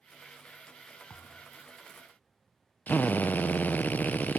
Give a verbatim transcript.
(no speech)